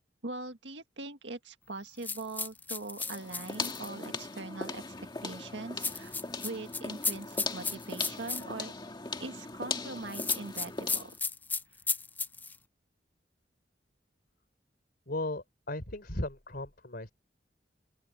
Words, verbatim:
Well, do you think it's possible to align all external expectations with intrinsic motivation, or is compromise inevitable? Well, I think some compromise